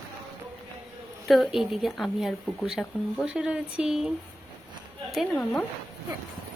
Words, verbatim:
তো এইদিকে আমি আর পুকুস এখন বসে রয়েছি, তাই না মাম্মা?